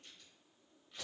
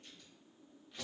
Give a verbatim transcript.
(no speech)